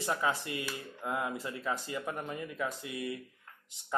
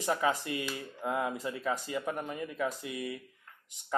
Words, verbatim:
bisa kasih uh, bisa dikasih apa namanya dikasih